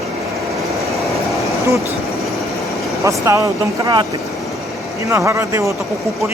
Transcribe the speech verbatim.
Тут поставив домкратик і нагородив отаку купу